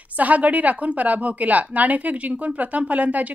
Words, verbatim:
सहा गडी राखून पराभव केला. नाणेफेक जिंकून प्रथम फलंदाजी